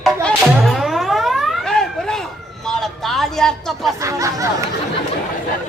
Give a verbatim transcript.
தாலி அர்த்த பசங்க